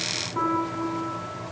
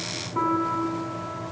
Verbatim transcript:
(no speech)